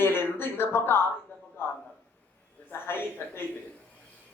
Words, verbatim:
இருந்து இந்த பக்கம் ஆறு இந்த பக்கம் ஆறு சஹை கட்டை பெறுது.